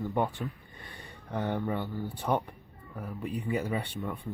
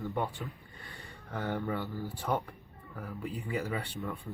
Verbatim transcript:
the bottom um, rather than the top, um, but you can get the rest of them out from